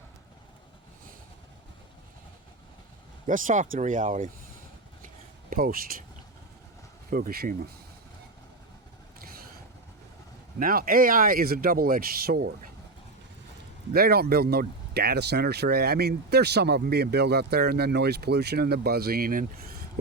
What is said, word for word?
Let's talk to the reality post Fukushima. Now, A I is a double-edged sword. They don't build no data centers for A I. I mean, there's some of them being built out there, and the noise pollution and the buzzing and